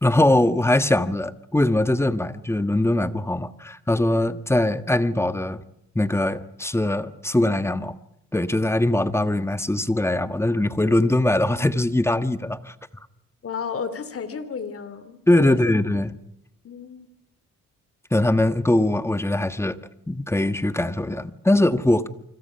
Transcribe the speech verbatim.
然后我还想着为什么在这买，就是伦敦买不好嘛？他说在爱丁堡的那个是苏格兰羊毛，对，就在爱丁堡的 Burberry 买是苏格兰羊毛，但是你回伦敦买的话，它就是意大利的了。哇哦，它材质不一样哦。对对对对，嗯，就他们购物，我觉得还是可以去感受一下的。但是我